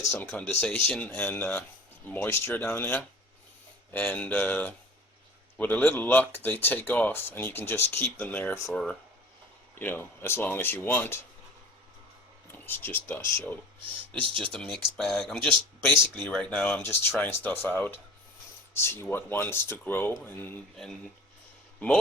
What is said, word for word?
some condensation and uh, moisture down there, and uh, with a little luck they take off, and you can just keep them there for, you know, as long as you want. Let's just uh, show. This is just a mixed bag. I'm just basically right now I'm just trying stuff out, see what wants to grow, and and